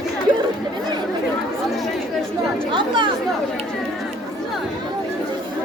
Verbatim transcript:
Abla.